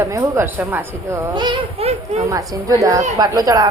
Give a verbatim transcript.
તમે શું કરશો માસી? તો માસીને જો દા બાટલો ચડાવ